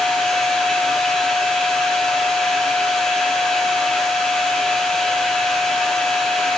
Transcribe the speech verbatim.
(no speech)